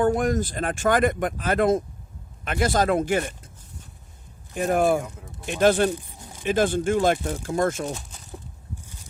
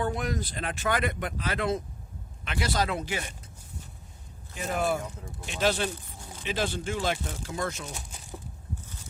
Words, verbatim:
ones, and I tried it, but I don't. I guess I don't get it. It uh, it doesn't. It doesn't do like the commercial